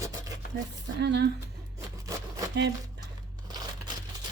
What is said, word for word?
بس انا بحب